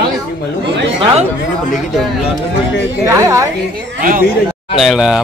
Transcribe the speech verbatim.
nhưng mà lúc mà mình đi cái đường lên nó cái cái chi phí đây là